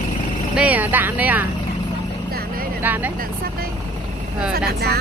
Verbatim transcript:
Đây là đạn đây à? Đạn đây, đạn, đạn đấy. Đạn sắt đây. Ờ, đạn, đạn sắt.